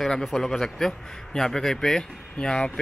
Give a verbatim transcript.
Instagram पे follow कर सकते हो। यहाँ पे कहीं पे यहाँ पे